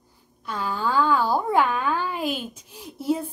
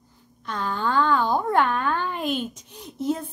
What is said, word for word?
Ah, all right. Yes,